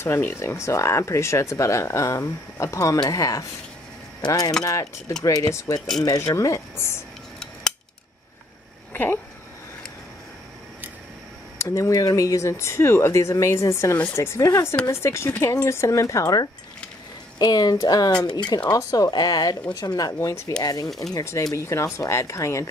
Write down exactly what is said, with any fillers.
That's what I'm using. So I'm pretty sure it's about a, um, a palm and a half. But I am not the greatest with measurements. Okay. And then we are going to be using two of these amazing cinnamon sticks. If you don't have cinnamon sticks, you can use cinnamon powder. And um, you can also add, which I'm not going to be adding in here today, but you can also add cayenne